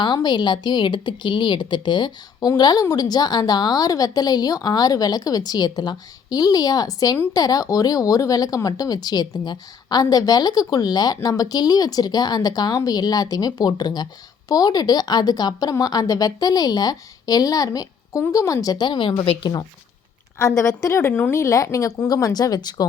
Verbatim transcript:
காம்பை எல்லாத்தையும் எடுத்து கிள்ளி எடுத்துட்டு உங்களால் முடிஞ்சால் அந்த ஆறு வெத்தலையிலையும் ஆறு விளக்கு வச்சு ஏற்றலாம். இல்லையா சென்டராக ஒரே ஒரு விளக்கு மட்டும் வச்சு ஏற்றுங்க. அந்த விளக்குக்குள்ளே நம்ம கிள்ளி வச்சுருக்க அந்த காம்பு எல்லாத்தையுமே போட்டுருங்க. போட்டுட்டு அதுக்கப்புறமா அந்த வெத்தலையில் எல்லாருமே குங்குமஞ்சத்தை நம்ம வைக்கணும். அந்த வெத்தலையோட நுனியில் நீங்கள் குங்குமஞ்சா வச்சுக்கோங்க.